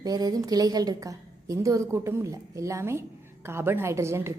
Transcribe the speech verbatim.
வேறு எதுவும் கிளைகள் இருக்கா? எந்த ஒரு கூட்டமும் இல்லை, எல்லாமே கார்பன் ஹைட்ரஜன் இருக்கு.